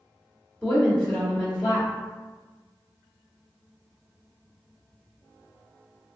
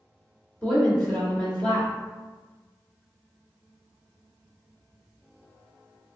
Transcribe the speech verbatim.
The women sit on the men's lap.